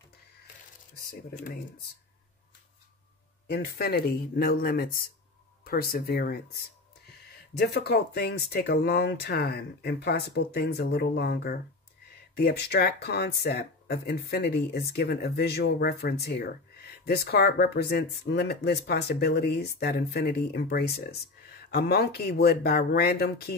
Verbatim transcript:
Let's see what it means. Infinity, no limits, perseverance. Difficult things take a long time, impossible things a little longer. The abstract concept of infinity is given a visual reference here. This card represents limitless possibilities that infinity embraces. A monkey would, by random key